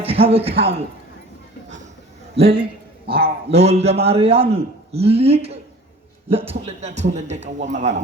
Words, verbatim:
ካብ ካብ ለሊ ለወልደ ማርያም ሊቅ ለትውልደ ትውልደ ቀወመ ባላ